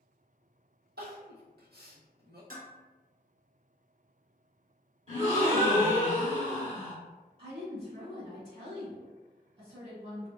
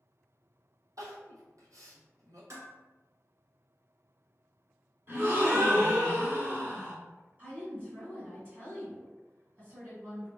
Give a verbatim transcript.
I didn't throw it, I tell you, asserted one